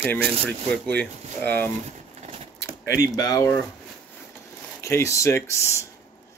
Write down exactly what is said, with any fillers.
came in pretty quickly. Um, Eddie Bauer, K six,